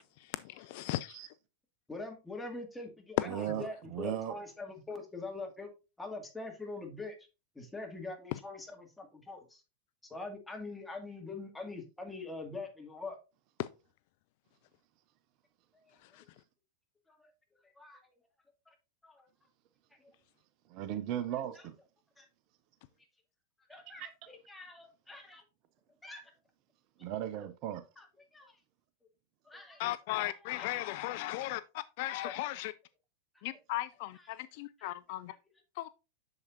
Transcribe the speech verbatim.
Whatever, whatever it takes to get out of that, you put up twenty-seven points because I left him. I left Stanford on the bench, and Stanford got me twenty-seven fucking points. So I, I need, I need, them, I need, I need uh, that to go up. Well, they just lost it. Now they got a punt. Out by Green Bay in the first quarter. Thanks to Parsons. New iPhone seventeen Pro on that.